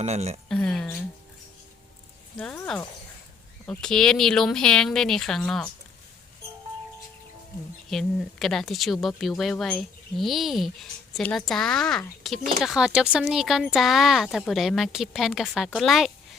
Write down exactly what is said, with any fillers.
นั่นแหละอืมแล้วโอเคนี่ลมแห้งได้ในข้างนอกเห็นกระดาษทิชชู่บ่ปิวไวๆนี่เสร็จแล้วจ้าคลิปนี้ก็ขอจบซ้ำนี้ก่อนจ้าถ้าผู้ใดมาคลิปแพนก็ฝากกดไลค์